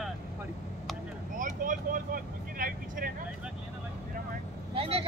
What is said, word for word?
ball ball ball ball उसकी right पीछे रहना, राइट बैक लेना भाई, मेरा माइंड